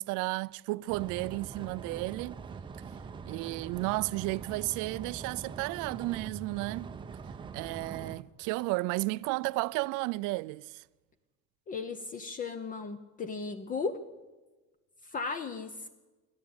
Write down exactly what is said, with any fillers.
mostrar, tipo, o poder em cima dele. E, nossa, o jeito vai ser deixar separado mesmo, né? É, que horror. Mas me conta qual que é o nome deles. Eles se chamam Trigo, Faísca